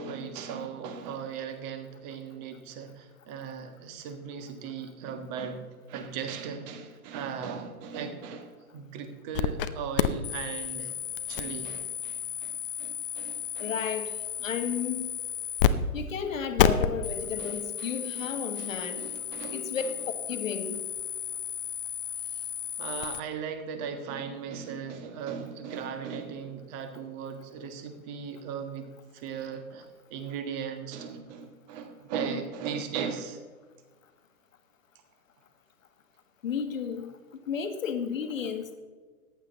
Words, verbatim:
Uh, it's so uh, elegant in its uh, simplicity, uh, but uh, just uh, a grickle oil and chili. Right, and you can add whatever vegetables you have on hand. It's very forgiving. Uh, I like that I find myself uh, gravitating uh, towards recipe uh, with fair ingredients uh, these days. Me too. It makes the ingredients